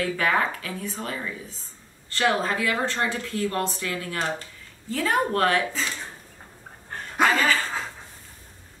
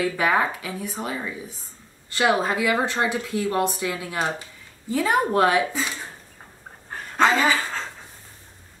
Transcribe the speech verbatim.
laid back, and he's hilarious. Shell, have you ever tried to pee while standing up? You know what? I have.